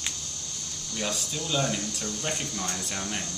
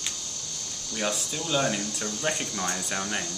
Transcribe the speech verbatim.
We are still learning to recognise our name.